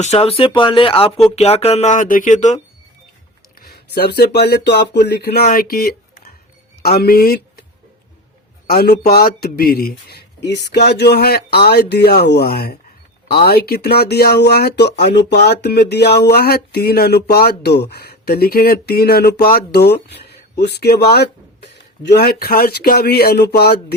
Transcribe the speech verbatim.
सबसे पहले आपको क्या करना है, देखिए तो सबसे पहले तो आपको लिखना है कि अमित अनुपात बीरी, इसका जो है आय दिया हुआ है, आय कितना दिया हुआ है तो अनुपात में दिया हुआ है तीन अनुपात दो, तो लिखेंगे तीन अनुपात दो। उसके बाद जो है खर्च का भी अनुपात